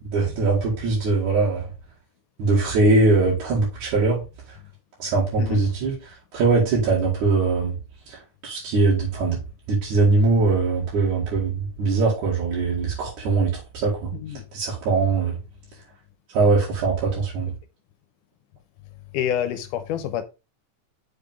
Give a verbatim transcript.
de, de un peu plus de, voilà, de frais, euh, pas beaucoup de chaleur. C'est un point Mhm. positif. Après, ouais, tu sais, t'as un peu euh, tout ce qui est, de- enfin, des, des petits animaux euh, un peu, un peu bizarres, quoi, genre les, les scorpions, les trucs comme ça, quoi. Des serpents. euh. Ça, ouais, faut faire un peu attention. Et euh, les scorpions sont pas